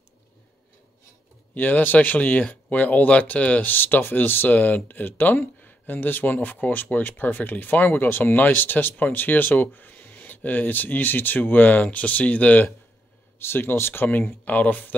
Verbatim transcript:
Yeah, that's actually where all that uh, stuff is, uh, is done. And this one, of course, works perfectly fine. We got some nice test points here, so uh, it's easy to uh, to see the signals coming out of